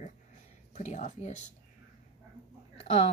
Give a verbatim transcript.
Pretty obvious. Um,